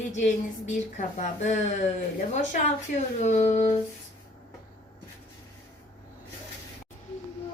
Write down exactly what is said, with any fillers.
Yiyeceğiniz bir kaba böyle boşaltıyoruz.